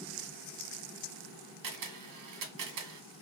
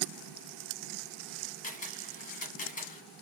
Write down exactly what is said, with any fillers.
(no speech)